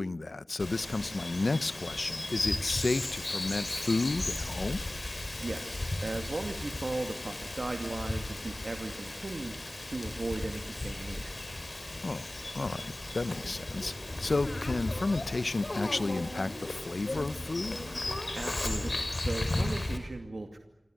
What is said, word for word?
that. So this comes to my next question. Is it safe to ferment food at home? Yes, as long as you follow the proper guidelines and keep everything clean to avoid any contamination. Oh, all right. That makes sense. So can fermentation actually impact the flavor of food? Absolutely. So fermentation will